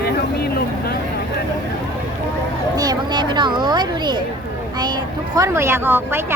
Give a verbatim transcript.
เขามีลมนะนี่บางแง่พี่น้องเอ้ยดูดิไอ้ทุกคนบ่อยากออกไป